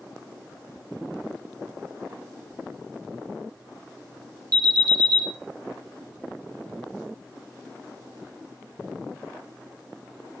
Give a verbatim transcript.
(no speech)